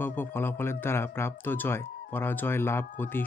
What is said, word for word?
ফলাফলের দ্বারা প্রাপ্ত জয়, পরাজয়, লাভ, ক্ষতি